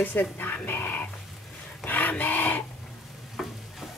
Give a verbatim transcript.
I said, damn it, damn it.